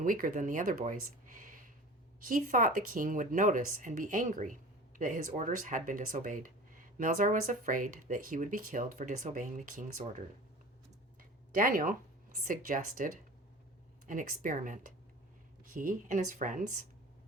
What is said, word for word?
weaker than the other boys. He thought the king would notice and be angry that his orders had been disobeyed. Melzar was afraid that he would be killed for disobeying the king's order. Daniel suggested an experiment. He and his friends